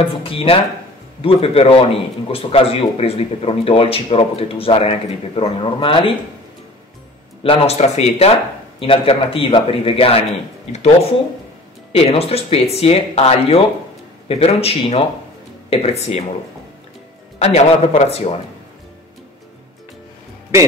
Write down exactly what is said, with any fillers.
una zucchina, due peperoni, in questo caso io ho preso dei peperoni dolci, però potete usare anche dei peperoni normali, la nostra feta, in alternativa per i vegani il tofu, e le nostre spezie aglio, peperoncino e prezzemolo. Andiamo alla preparazione. Bene,